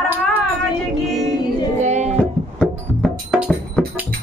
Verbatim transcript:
महाराज की जय।